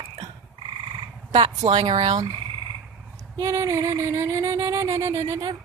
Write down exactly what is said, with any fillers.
bat flying around.